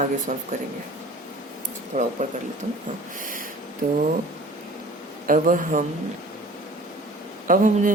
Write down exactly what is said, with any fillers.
आगे सॉल्व करेंगे। थोड़ा ऊपर कर लेता हूँ। हाँ, तो अब हम अब हमने